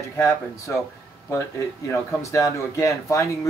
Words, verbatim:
magic happens. So, but it, you know, comes down to, again, finding